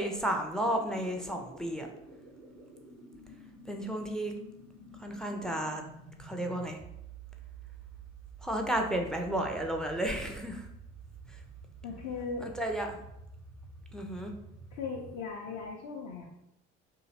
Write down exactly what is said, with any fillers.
สามรอบในสองปีอะเป็นช่วงที่ค่อนข้างจะเขาเรียกว่าไงพออากาศเปลี่ยนแปลงบ่อยอารมณ์นั้นเลยคือมันจะอยากอือฮึคือย้ายย้ายช่วงไหนอะ